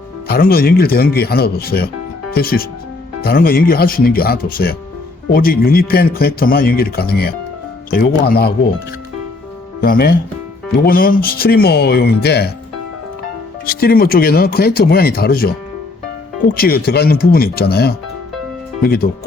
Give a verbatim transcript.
다른 거 연결되는 게 하나도 없어요. 될 수 있, 다른 거 연결할 수 있는 게 하나도 없어요. 오직 유니펜 커넥터만 연결이 가능해요. 자, 요거 하나 하고, 그 다음에 요거는 스트리머용인데, 스트리머 쪽에는 커넥터 모양이 다르죠. 꼭지가 들어가 있는 부분이 없잖아요. 여기도